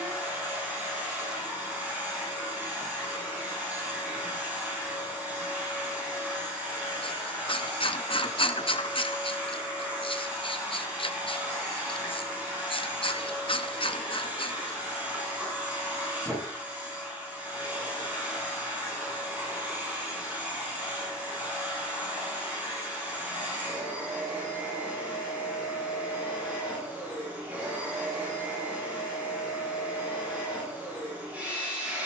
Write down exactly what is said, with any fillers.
(no speech)